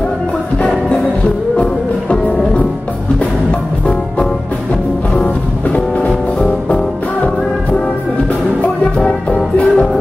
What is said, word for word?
(no speech)